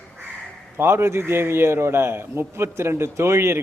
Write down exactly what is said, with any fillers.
பார்வதி தேவியரோட முப்பத்தி ரெண்டு தோழியர்கள்